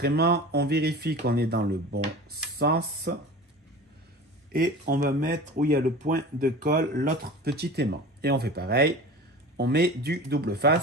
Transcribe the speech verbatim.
Vraiment, on vérifie qu'on est dans le bon sens. Et on va mettre où il y a le point de colle, l'autre petit aimant. Et on fait pareil, on met du double face.